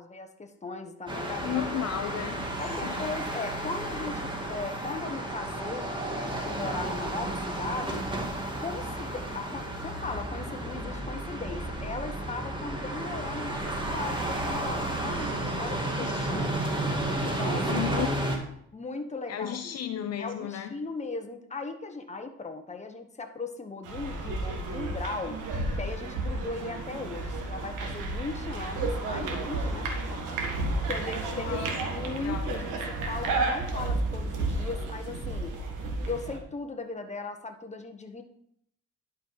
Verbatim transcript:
ver as questões também. É normal, né? É depois, é, quando a gente, é, quando eu me casou, morar numa nova cidade, você fala, coincidência, não existe coincidência. Ela estava também morando na cidade. Muito legal. É o destino mesmo, né? É o destino, né? mesmo. Aí que a gente, aí pronto, aí a gente se aproximou de um, de um grau, que aí a gente grudou ele até hoje. Já vai fazer vinte anos, né? Que a gente tem muito, você fala, não fala todos os dias, mas assim, eu sei tudo da vida dela, ela sabe tudo, a gente divide